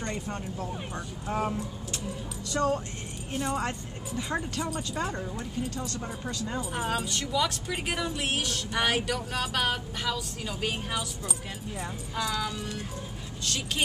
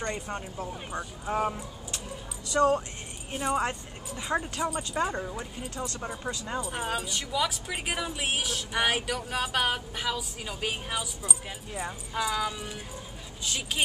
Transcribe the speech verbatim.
I found in Baldwin Park. Um, so, you know, I hard to tell much about her. What can you tell us about her personality? Um, she walks pretty good on leash. Yeah. I don't know about house, you know, being housebroken. Yeah. Um, she came